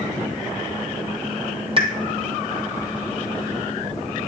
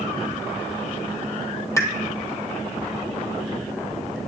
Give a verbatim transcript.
(no speech)